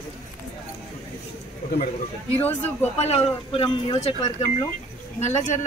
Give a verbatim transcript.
ఈరోజు గోపాలపురం నియోజకవర్గంలో నల్లజర్ల